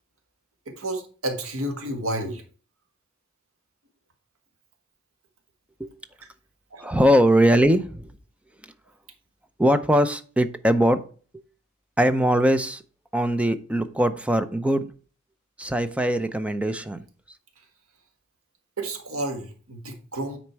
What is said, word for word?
It was absolutely wild. Oh, really? What was it about? I am always on the lookout for good sci fi recommendations. It's called The Chrome